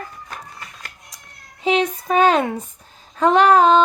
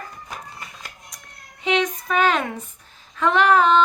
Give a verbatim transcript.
his friends. Hello?